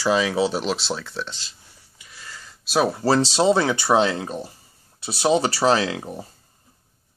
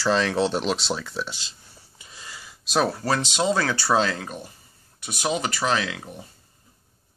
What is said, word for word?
triangle that looks like this. So, when solving a triangle, to solve a triangle,